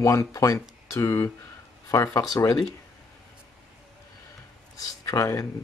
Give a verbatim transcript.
one point two Firefox already. Let's try and